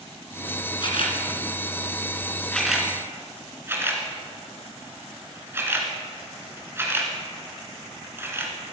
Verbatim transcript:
(no speech)